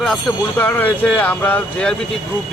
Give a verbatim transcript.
আজকে বুল করানো হয়েছে আমরা জেআরবিটি গ্রুপ